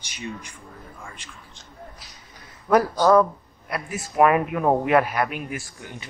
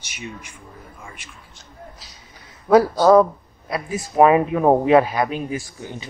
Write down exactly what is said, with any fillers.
It's huge for uh, Irish cricket. Well, uh, at this point, you know, we are having this international